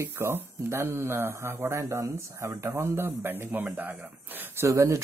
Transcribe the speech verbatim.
then uh, what I have done is I have drawn the bending moment diagram. So when you